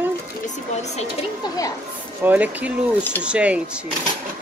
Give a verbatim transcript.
Esse bode sai trinta reais. Olha que luxo, gente.